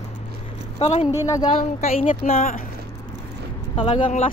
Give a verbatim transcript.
Pero hindi na ganun kainit na talagang last